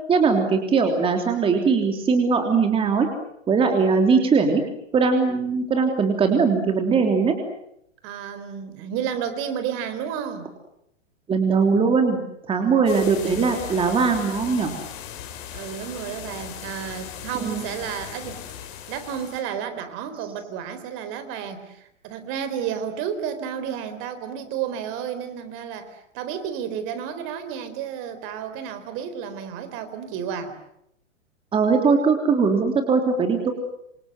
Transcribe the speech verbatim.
Nhất là một cái kiểu là sang đấy thì sim gọi như thế nào ấy, với lại à, di chuyển ấy. Tôi đang tôi đang cấn cấn ở một cái vấn đề này đấy. À, như lần đầu tiên mà đi Hàn đúng không? Lần đầu luôn, tháng mười là được đấy là lá vàng đúng không nhỉ? Ừ đúng rồi đó bạn. À, Ừ. thông sẽ là à, lá phong sẽ là lá đỏ, còn bạch quả sẽ là lá vàng. Thật ra thì hồi trước tao đi Hàn tao cũng đi tour mày ơi, nên thành ra là tao biết cái gì thì tao nói cái đó nha, chứ tao cái nào không biết là mày hỏi tao cũng chịu à. Ờ thế thôi cứ cứ hướng dẫn cho tôi theo cái đi tour.